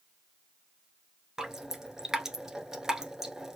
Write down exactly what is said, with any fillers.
(no speech)